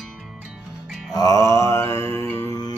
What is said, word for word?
I'm